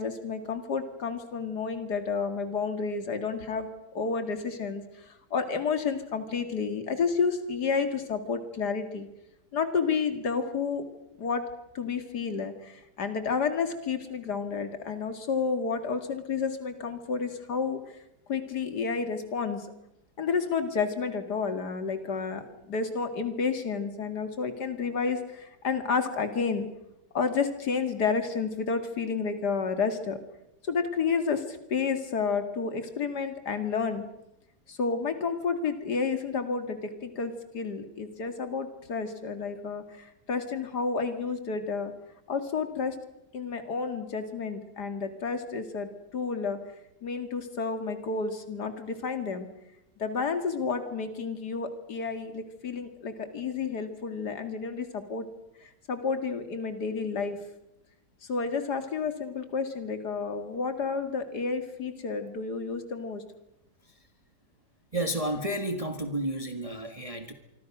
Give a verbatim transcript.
Just my comfort comes from knowing that uh, my boundaries, I don't have over decisions or emotions completely. I just use A I to support clarity, not to be the who, what to be feel. And that awareness keeps me grounded. And also, what also increases my comfort is how quickly A I responds. And there is no judgment at all. Uh, like uh, there is no impatience, and also I can revise and ask again or just change directions without feeling like a rushed. So that creates a space uh, to experiment and learn. So my comfort with A I isn't about the technical skill; it's just about trust, uh, like uh, trust in how I used it. Uh, also, trust in my own judgment, and the trust is a tool uh, meant to serve my goals, not to define them. The balance is what making you A I like feeling like a easy, helpful, and genuinely support supportive in my daily life. So I just ask you a simple question like, uh, what are the A I feature do you use the most? Yeah, so I'm fairly comfortable using uh, A I to